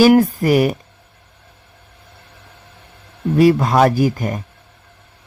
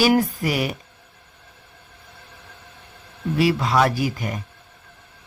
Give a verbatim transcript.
इनसे विभाजित है।